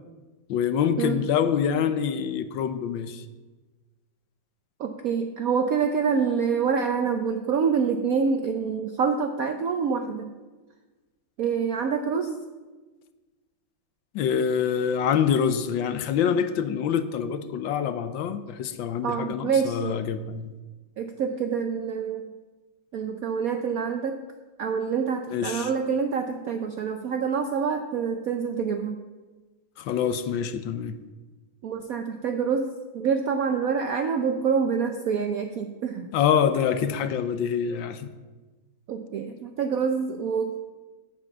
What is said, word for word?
وممكن إمم. لو يعني كرنب ماشي. أوكي، هو كده، كده ال ورق العنب والكرنب الاتنين الخلطة بتاعتهم واحدة. آآ عندك رُز؟ آآ عندي رُز، يعني خلّينا نكتب نقول الطلبات كلّها على بعضها، بحيث لو عندي حاجة آه، ماشي. ناقصة أجيبها. اكتب كده ال المكونات اللي عندك أو اللي أنت هتحت أنا هاقول ماشي. لك اللي أنت هتحتاجه عشان لو في حاجة ناقصة بقى ت تنزل تجيبها. خلاص ماشي تمام. بُص هتحتاج رُز غير طبعًا الورق عنب والكرنب نفسه يعني أكيد. آه، ده أكيد حاجة بديهية يعني. أوكي، هتحتاج رُز و